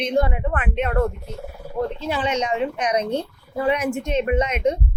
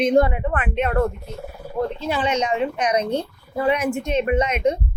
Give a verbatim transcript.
എന്ന് പറഞ്ഞിട്ട് വണ്ടി അവിടെ ഒതുക്കി ഒതുക്കി ഞങ്ങൾ എല്ലാവരും ഇറങ്ങി. ഞങ്ങൾ അഞ്ച് ടേബിളിലായിട്ട്